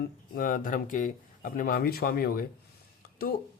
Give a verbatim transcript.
धर्म के अपने महावीर स्वामी हो गए। तो